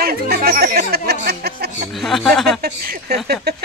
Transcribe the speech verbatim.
Tunta ka rin.